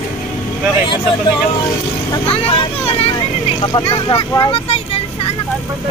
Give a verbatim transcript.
Bakit? Nasa pamilya mo? Tapat na rin eh. Tapat na sa kway. Namatay dahil sa anak.